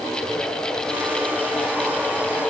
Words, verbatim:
(no speech)